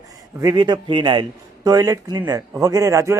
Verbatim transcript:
વિવિધ ફિનાઇલ, toilet cleaner વગેરે રાજુલા